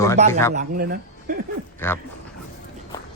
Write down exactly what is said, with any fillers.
บ้านหลังๆเลยนะครับ